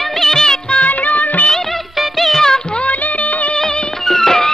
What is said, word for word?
मेरे कानों में रच दिया घोल रे।